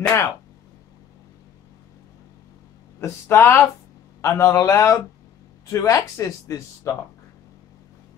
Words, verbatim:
Now, the staff are not allowed to access this stock.